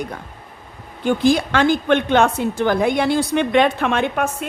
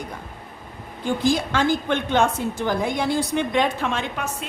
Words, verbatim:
क्योंकि unequal class interval है, यानी उसमें ब्रेड्थ हमारे पास